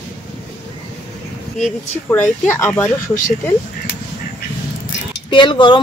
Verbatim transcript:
দিয়ে দিচ্ছি কড়াইতে আবারও সর্ষে তেল। তেল গরম